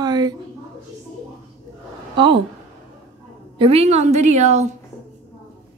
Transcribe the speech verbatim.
Alright. Oh. They're being on video.